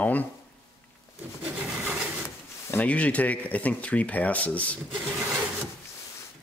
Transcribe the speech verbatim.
And I usually take, I think, three passes.